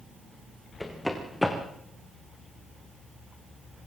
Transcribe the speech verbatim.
(no speech)